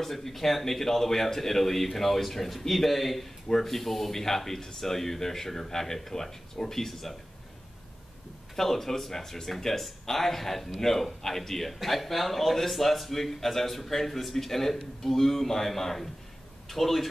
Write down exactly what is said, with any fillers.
If you can't make it all the way out to Italy, you can always turn to eBay, where people will be happy to sell you their sugar packet collections, or pieces of it. Fellow Toastmasters and guests, I had no idea. I found all this last week as I was preparing for the speech, and it blew my mind. Totally